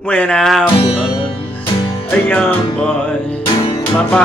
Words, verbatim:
When I was a young boy, my